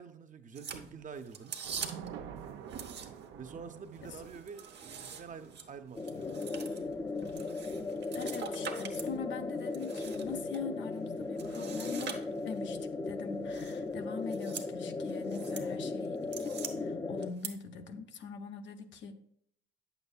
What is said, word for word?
ayrıldınız ve güzel bir şekilde ayrıldınız. Ve sonrasında birden arıyor ve ben ayrı, ayrılmak istiyorum. Evet işte sonra ben de dedim ki nasıl yani aramızda bir problem yok demiştik dedim. Devam ediyorduk ilişkiye, ne güzel her şey olumluydu dedim. Sonra bana dedi ki